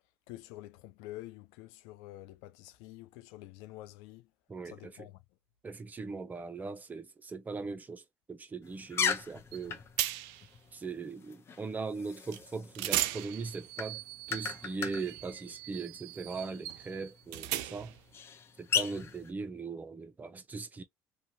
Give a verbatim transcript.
que sur les trompe-l'œil ou que sur euh, les pâtisseries ou que sur les viennoiseries. Oui, Ça dépend, effe- ouais. effectivement, bah là, c'est c'est pas la même chose. Comme je t'ai dit, chez nous, c'est un peu, c'est, on a notre propre gastronomie, c'est pas tout ce qui est pâtisserie, et cetera, les crêpes, euh, tout ça. C'est pas notre délire, nous, on n'est pas tout ce qui